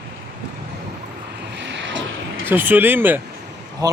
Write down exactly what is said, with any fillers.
Söz söyleyeyim mi?